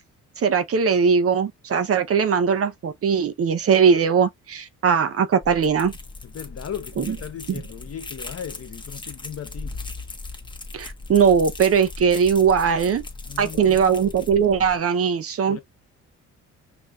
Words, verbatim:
¿Será que le digo, o sea, será que le mando la foto y, y ese video a, a Catalina? Es verdad lo que tú me estás diciendo. Oye, ¿qué le vas a decir? Eso no te incumbe a ti. No, pero es que da igual, ¿a quién le va a gustar que le hagan eso?